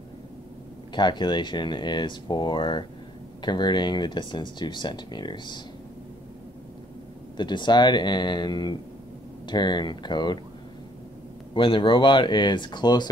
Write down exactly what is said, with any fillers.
calculation is for converting the distance to centimeters. The decide and turn code. When the robot is closer